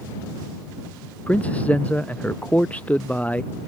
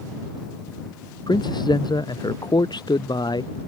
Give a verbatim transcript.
Princess Zenza and her court stood by.